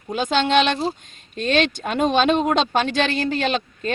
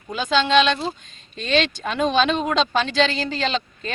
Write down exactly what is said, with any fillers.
కుల సంఘాలకు ఏ అణువు అణువు కూడా పని జరిగింది. ఇలా